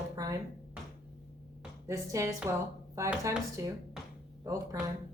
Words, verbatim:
prime. This ten as well, five times two, both prime.